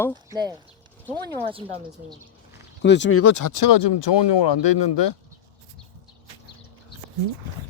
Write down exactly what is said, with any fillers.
어? 네. 정원용 하신다면서요. 근데 지금 이거 자체가 지금 정원용으로 안 돼 있는데? 응?